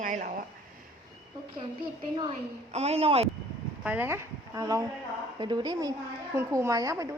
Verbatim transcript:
ไงเราอะเขียนผิดไปหน่อยเอาไม่หน่อยไปเลยนะเอาลองไปดูดิมีคุณครูมาแล้วไปดู